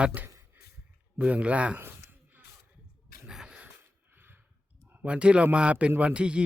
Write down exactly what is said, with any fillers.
วัดเบื้องล่างวันที่เรามาเป็นวันที่